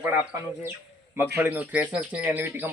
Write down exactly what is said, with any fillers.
પણ આપવાનું છે. મગફળીનું થ્રેશર છે એનવીટી